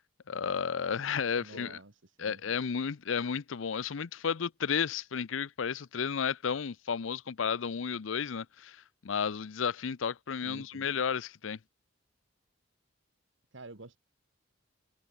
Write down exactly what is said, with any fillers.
Ah, é, fi- Nossa senhora. é, é muito, é muito bom. Eu sou muito fã do três, por incrível que pareça, o três não é tão famoso comparado ao um e o dois, né? Mas o Desafio em Tóquio, pra mim, é um Sim, dos sim. melhores que tem. Cara, eu gosto.